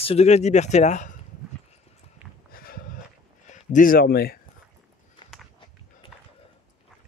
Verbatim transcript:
Ce degré de liberté-là, désormais,